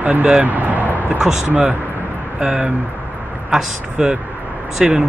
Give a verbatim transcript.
and um, the customer um, asked for ceiling